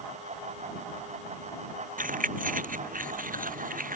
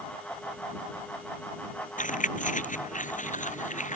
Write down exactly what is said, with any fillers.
(no speech)